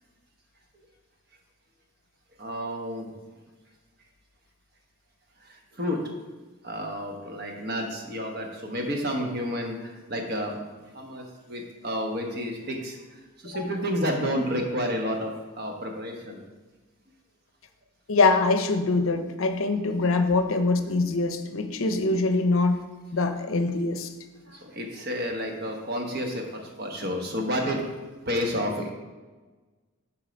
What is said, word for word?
Um, fruit, uh, like nuts, yogurt. So maybe some human like uh, hummus with uh, veggie sticks. So simple things that don't require a lot of uh, preparation. Yeah, I should do that. I tend to grab whatever's easiest, which is usually not the healthiest. So it's a, like a conscious effort for sure. So but it pays off.